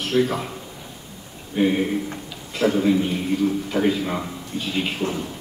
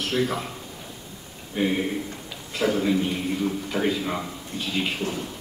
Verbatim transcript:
それか、えー、北朝鮮にいる竹島一時帰国